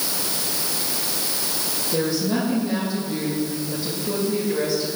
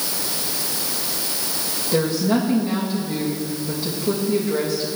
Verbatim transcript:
There is nothing now to do but to put the address to